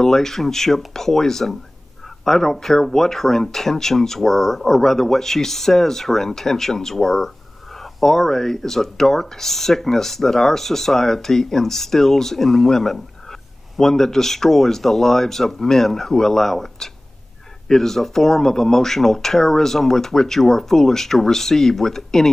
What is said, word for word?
relationship poison. I don't care what her intentions were, or rather what she says her intentions were. R A is a dark sickness that our society instills in women, one that destroys the lives of men who allow it. It is a form of emotional terrorism with which you are foolish to receive with any